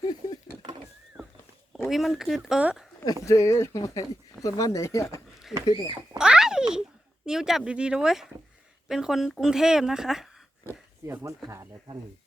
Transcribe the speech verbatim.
อุ้ยมันคือเออเจ๊ทำไมคนบ้านไหนอ่ะคือเนี่ยไอ้นิ้วจับดีๆนะเว้ยเป็นคนกรุงเทพนะคะเสียงมันขาดเลยท่าน